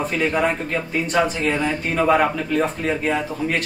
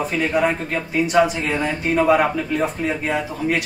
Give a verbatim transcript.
trophy लेकर आए, क्योंकि अब तीन साल से खेल रहे हैं, तीनों बार आपने प्लेऑफ क्लियर किया है, तो हम ये